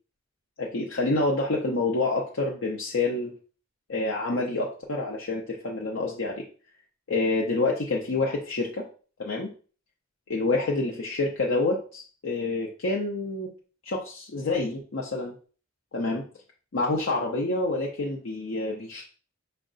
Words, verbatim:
أكيد. خلّيني أوضّح لك الموضوع أكتر بمثال آآ عملي أكتر علشان تفهم اللي أنا قصدي عليه. آآ دلوقتي كان في واحد في شركة، تمام؟ الواحد اللي في الشركة دوّة آآ كان شخص زيي مثلًا، تمام؟ معهوش عربية ولكن بي بيشتغل